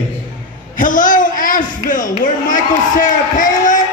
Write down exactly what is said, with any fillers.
Hello, Asheville. We're Michael Cera Palin.